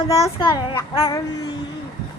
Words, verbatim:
Namaskar.